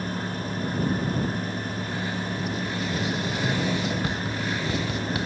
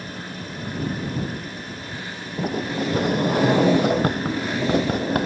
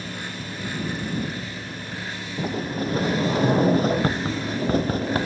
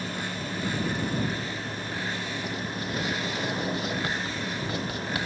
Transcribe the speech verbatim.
(no speech)